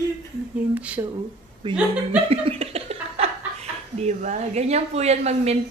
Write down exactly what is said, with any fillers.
Ayan siya, oh. Diba? Ganyan po yan mag-mint